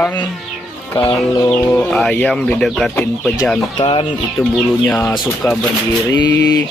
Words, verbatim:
Kalau ayam didekatin pejantan itu bulunya suka berdiri,